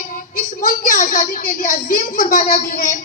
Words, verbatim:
इस मुल्क की आज़ादी के लिए अजीम कुर्बानियां दी हैं।